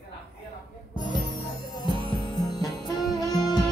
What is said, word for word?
(no speech)